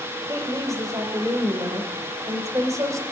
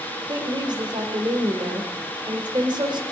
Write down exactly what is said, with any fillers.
Fake news this afternoon, you know, and it's been so